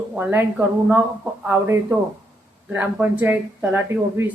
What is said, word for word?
online કરવું ન આવડે તો ગ્રામ પંચાયત, તલાટી ઓફિસ